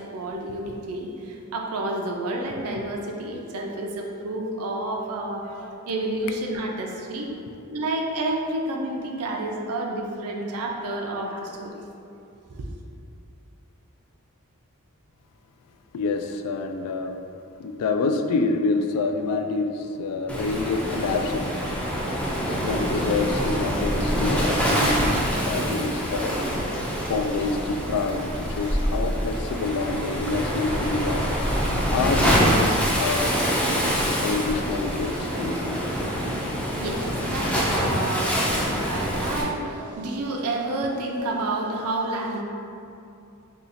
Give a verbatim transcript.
small unity across the world, and diversity itself is a proof of uh, evolution artistry. Like every community carries a different chapter of the story. Yes, and uh, diversity reveals uh, humanity's uh, resilient capacity. Cultures, knowledge, values, always deeper shows how flexible and progressive we are. Our Yes, that's uh, well said. And do you ever think about how lang-